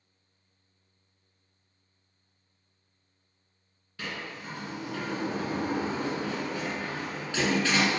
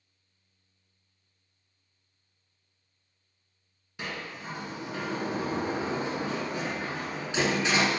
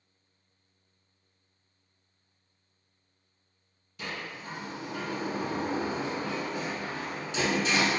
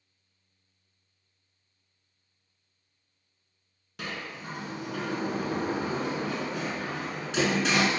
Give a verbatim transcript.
(no speech)